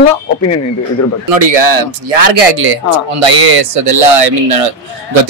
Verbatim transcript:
Opinion ಇದೆ ಇದ್ರ ಬಗ್ಗೆ? ನೋಡಿ, ಈಗ ಯಾರಿಗೆ ಆಗ್ಲಿ ಒಂದು ಐ ಎ ಎಸ್ ಅದೆಲ್ಲ ಐ ಮೀನ್ ಗೊತ್ತ